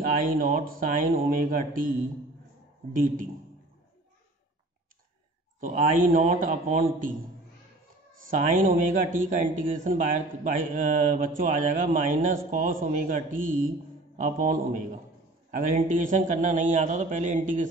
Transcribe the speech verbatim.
I not sine omega T D T. तो आई not upon T sine omega T का integration by बच्चों आ जाएगा minus cos omega T upon omega. अगर integration करना नहीं आता तो पहले इंटीग्रेशन